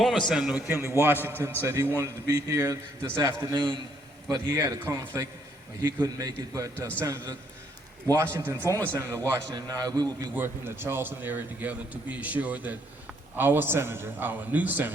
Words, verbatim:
Former Senator McKinley Washington said he wanted to be here this afternoon, but he had a conflict. He couldn't make it, but uh, Senator Washington, former Senator Washington and I, we will be working in the Charleston area together to be sure that our senator, our new senator,